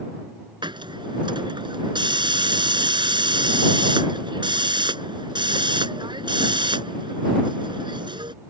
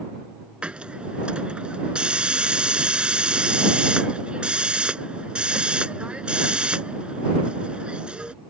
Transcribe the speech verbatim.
(no speech)